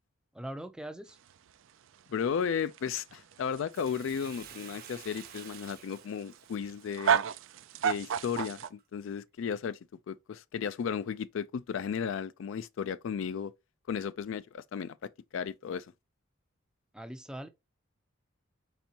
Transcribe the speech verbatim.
Hola, bro, ¿qué haces? Bro, eh, pues la verdad que aburrido, no tengo nada que hacer y pues mañana tengo como un quiz de, de historia. Entonces quería saber si tú pues, pues, querías jugar un jueguito de cultura general, como de historia conmigo. Con eso pues me ayudas también a practicar y todo eso. Ah, listo, dale.